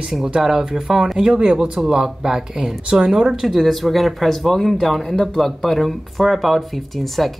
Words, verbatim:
single data of your phone, and you'll be able to log back in. So in order to do this, we're going to press volume down and the plug button for about fifteen seconds.